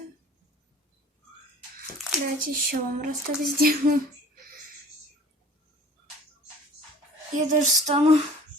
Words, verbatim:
Давайте еще вам росток сделаю. Я даже стану